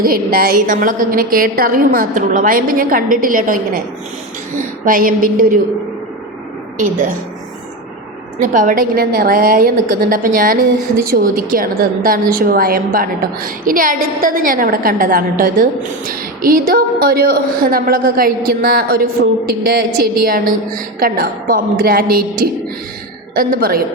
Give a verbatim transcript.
ഉണ്ടായി നമ്മളൊക്കെ ഇങ്ങനെ കേട്ടറിവ് മാത്രമേ ഉള്ളൂ. വയമ്പ് ഞാൻ കണ്ടിട്ടില്ല കേട്ടോ, ഇങ്ങനെ വയമ്പിൻ്റെ ഒരു ഇത്. അപ്പോൾ അവിടെ ഇങ്ങനെ നിറയെ നിൽക്കുന്നുണ്ട്. അപ്പോൾ ഞാൻ ഇത് ചോദിക്കുകയാണ് ഇത് എന്താണെന്ന് ചോദിച്ചപ്പോൾ വയമ്പാണ് കേട്ടോ. ഇനി അടുത്തത് ഞാൻ അവിടെ കണ്ടതാണ് കേട്ടോ. ഇത് ഇതും ഒരു നമ്മളൊക്കെ കഴിക്കുന്ന ഒരു ഫ്രൂട്ടിൻ്റെ ചെടിയാണ്, കണ്ടോ, പോംഗ്രാനൈറ്റ് എന്ന് പറയും.